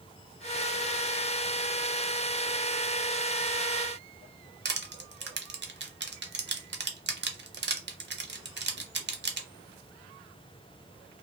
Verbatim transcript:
(no speech)